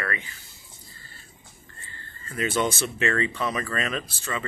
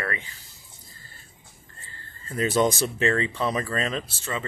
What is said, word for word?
berry. And there's also berry pomegranate, strawberry.